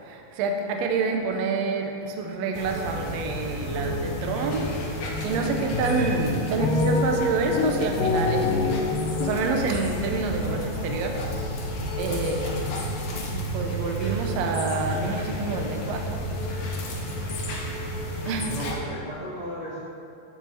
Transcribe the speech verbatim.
Se ha, ha querido imponer sus reglas ante las de Trump y no sé qué tan beneficioso ha sido eso, si al final, eh, pues al menos en términos de comercio exterior, eh, pues volvimos a mil novecientos noventa y cuatro.